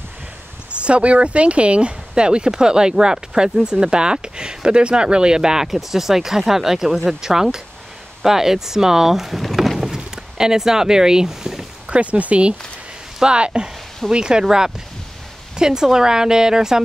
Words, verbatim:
So we were thinking that we could put like wrapped presents in the back, but there's not really a back. It's just like, I thought like it was a trunk, but it's small and it's not very Christmassy, but we could wrap tinsel around it or something.